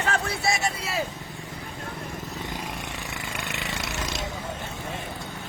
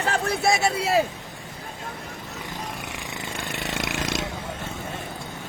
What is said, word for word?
Police क्या कर रही है?